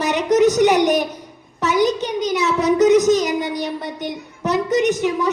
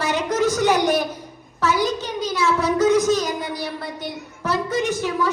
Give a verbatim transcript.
മരക്കുരിശിലല്ലേ. പള്ളിക്കെന്തിനാ പൊൻകുരിശി എന്ന നിയമത്തിൽ പൊൻകുരിശ്